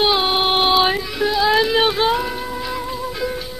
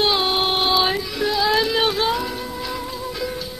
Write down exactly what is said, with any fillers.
عيش أنغام